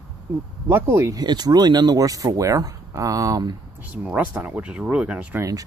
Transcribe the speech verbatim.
luckily, it's really none the worse for wear. Um, there's some rust on it, which is really kind of strange.